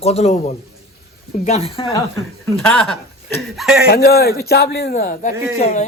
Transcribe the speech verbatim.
কত নেবো বল? সঞ্জয় তুই চাপ নিস না, দেখ কিচ্ছু হবে না।